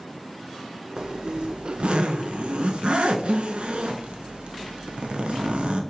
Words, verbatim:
(no speech)